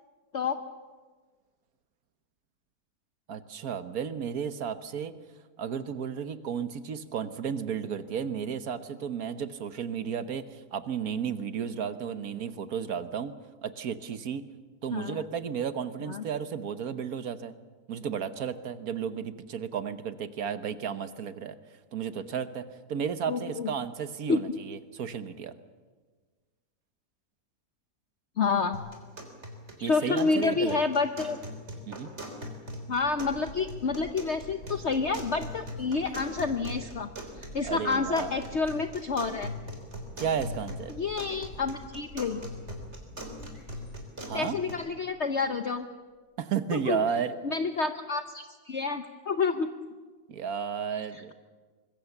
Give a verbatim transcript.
Top. अच्छा well, मेरे हिसाब से अगर तू बोल रहा है कि कौन सी चीज़ कॉन्फिडेंस बिल्ड करती है, मेरे हिसाब से तो मैं जब सोशल मीडिया पे अपनी नई नई वीडियोस डालता हूँ और नई नई फोटोज़ डालता हूँ अच्छी अच्छी सी, तो मुझे हाँ लगता है कि मेरा कॉन्फिडेंस तो हाँ। यार उससे बहुत ज़्यादा बिल्ड हो जाता है। मुझे तो बड़ा अच्छा लगता है जब लोग मेरी पिक्चर पे कमेंट करते हैं कि यार भाई क्या मस्त लग रहा है, तो मुझे तो अच्छा लगता है। तो मेरे हिसाब से इसका आंसर सी होना चाहिए, सोशल मीडिया। हाँ, ये सही सोशल आंसर मीडिया है भी है गलत? बट हम्म। हाँ मतलब कि मतलब कि वैसे तो सही है बट ये आंसर नहीं है इसका। इसका अरे आंसर यार, एक्चुअल में कुछ और है। क्या है इसका आंसर? ये अब मैं जीत गई। पैसे हाँ। निकालने के लिए तैयार हो जाओ। यार। मैंने सारा आंसर दिए हैं। यार